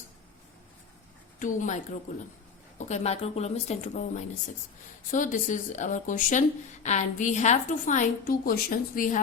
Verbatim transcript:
two microcoulomb. Okay, microcoulomb is ten to the power minus six. So this is our question, and we have to find two questions. We have